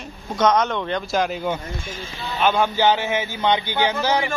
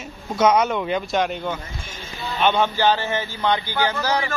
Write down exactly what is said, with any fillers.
बुखार हो गया बेचारे को। अब हम जा रहे हैं जी मार्केट के अंदर।